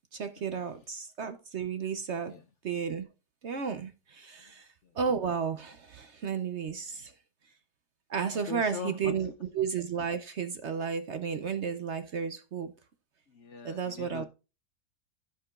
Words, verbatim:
Check it out. That's a really sad thing. Damn. Oh wow. Anyways, uh, so far as he Pressure, but didn't lose his life, he's alive. I mean, when there's life, there is hope. Uh, yeah, That's what again, I'll.